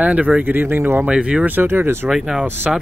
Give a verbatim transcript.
And a very good evening to all my viewers out there. It is right now Saturday.